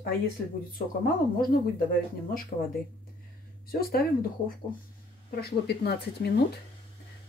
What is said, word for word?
А если будет сока мало, можно будет добавить немножко воды. Все, ставим в духовку. Прошло пятнадцать минут.